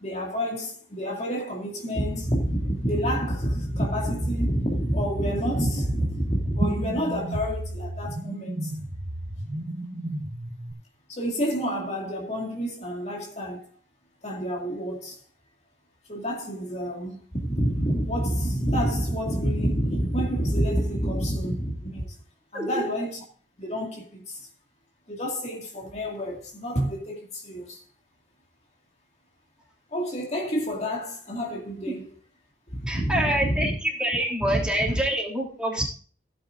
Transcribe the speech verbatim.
they avoid they avoided commitment, they lack capacity, or were not or you were not their priority at that moment. So it says more about their boundaries and lifestyle than their words. So that is um, what that's what really when people say let it come soon means, and that's why they don't keep it. They just say it for mere words, not that they take it serious. Okay, thank you for that, and have a good day. All right, thank you very much. I enjoy your hookups